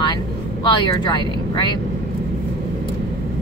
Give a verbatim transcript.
on while you're driving, right?